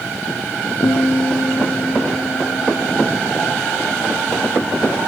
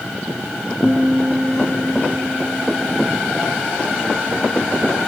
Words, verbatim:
(no speech)